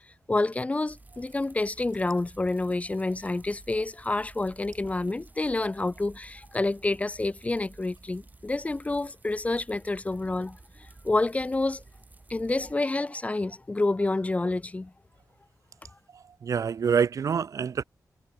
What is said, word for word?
Volcanoes become testing grounds for innovation. When scientists face harsh volcanic environments, they learn how to collect data safely and accurately. This improves research methods overall. Volcanoes, in this way, help science grow beyond geology. Yeah, you're right. You know, and the